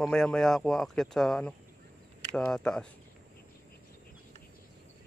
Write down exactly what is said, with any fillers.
mamaya maya ako aakyat sa ano sa taas.